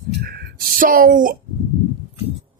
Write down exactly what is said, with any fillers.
So